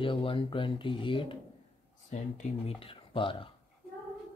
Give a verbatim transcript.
one hundred twenty-eight centimetre Para.